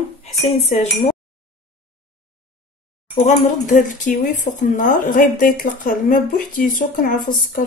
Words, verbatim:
حتى ينسجموا. وغنرد هاد الكيوي فوق النار، غيبدا يطلق الماء بوحديتو. كنعرفوا السكر